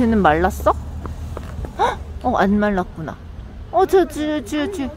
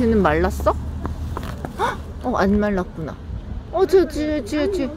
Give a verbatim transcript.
쟤는 말랐어? 어, 안 말랐구나. 어, 저 뒤에 뒤에 뒤에